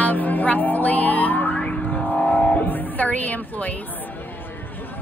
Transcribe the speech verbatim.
have roughly thirty employees.